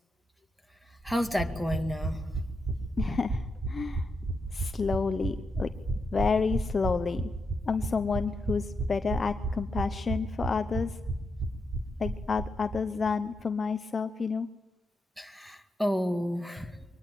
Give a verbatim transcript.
How's that going now? Slowly, like very slowly. I'm someone who's better at compassion for others, like oth- others than for myself, you know. Oh,